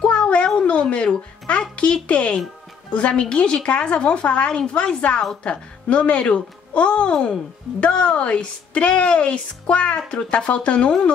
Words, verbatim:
Qual é o número? Aqui tem, os amiguinhos de casa vão falar em voz alta. Número um, dois, três, quatro. Tá faltando um número.